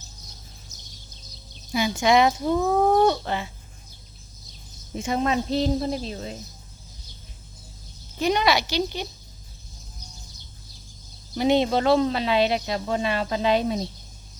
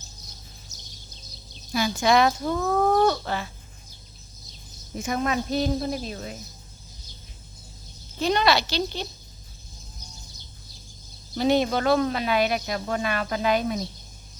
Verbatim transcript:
หันสาธุอ่ะอยู่ทางบ้านพินเพิ่นได้บิวเอ้ยกินนู่นล่ะกินกินมื้อนี้บ่ลมปานใดแล้วก็บ่หนาวปานใดมื้อนี้